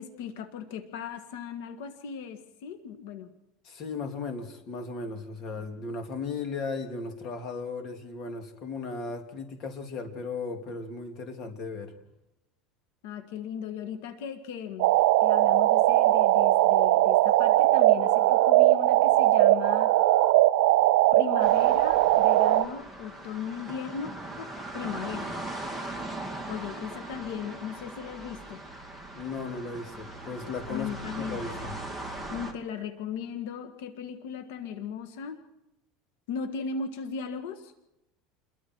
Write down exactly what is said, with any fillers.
explica por qué pasan, algo así es, ¿sí? Bueno, Sí, más o menos, más o menos, o sea, de una familia y de unos trabajadores y bueno, es como una crítica social, pero, pero es muy interesante de ver. ah, qué lindo. Y ahorita que, que, que hablamos de, ese, de, de, de- de esta parte, también hace poco vi una que se llama Primavera, Verano, Otoño, Invierno, Primavera. Oye, esa también, no sé si la has visto. No, no la he visto, pues la conozco, pero no la he visto. Mm, Te la recomiendo. Qué película tan hermosa. No tiene muchos diálogos,